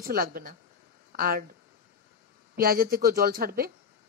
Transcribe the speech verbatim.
কিছু লাগবে না। আর পেঁয়াজের থেকেও জল ছাড়বে,